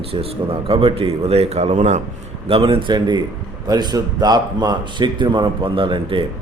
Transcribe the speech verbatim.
చేసుకుందాం. కాబట్టి ఉదయకాలమున గమనించండి, పరిశుద్ధాత్మ శక్తిని మనం పొందాలంటే